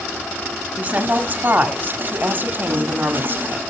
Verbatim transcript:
We sent out spies to ascertain the norman sky.